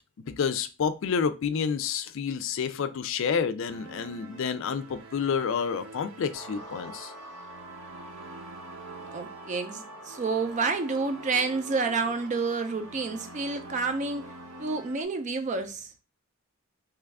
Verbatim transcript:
because popular opinions feel safer to share than and than unpopular or complex viewpoints. Okay, so why do trends around uh, routines feel calming to many viewers?